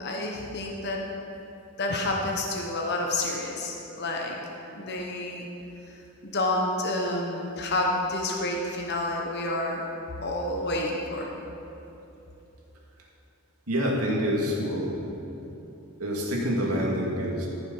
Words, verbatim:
I think that that happens to a lot of series. Like they don't um, have this great finale we are all waiting for. Yeah, I think is well, uh, sticking the landing is